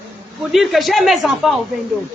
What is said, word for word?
pour dire que j'ai mes enfants au Vendo.